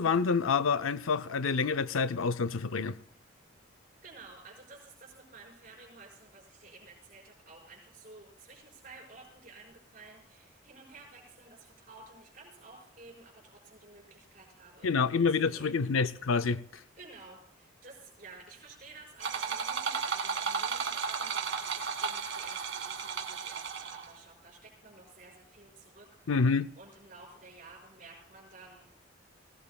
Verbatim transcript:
wandern, aber einfach eine längere Zeit im Ausland zu verbringen. Genau, also das ist das mit meinen Ferienhäusern, was ich dir eben erzählt habe, auch einfach so zwischen zwei Orten, die einem gefallen, hin und her wechseln, das Vertraute nicht ganz aufgeben, aber trotzdem die Möglichkeit haben. Genau, immer wieder zurück ins Nest quasi. Mhm. Und im Laufe der Jahre merkt man dann,